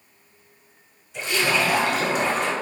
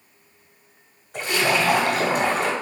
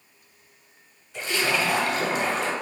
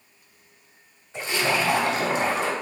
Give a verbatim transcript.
(no speech)